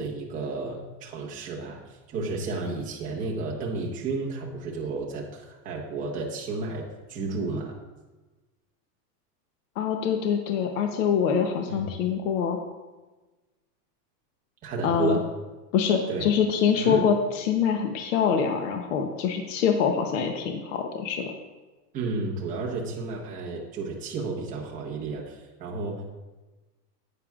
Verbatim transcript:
的一个城市吧。就是像以前那个邓丽君，她不是就在泰国的清迈居住嘛？啊，对对对，而且我也好像听过，她的呃，歌，不是，就是对，听说过嗯。清迈很漂亮，然后就是气候好像也挺好的，是吧？嗯，主要是清迈就是气候比较好一点，然后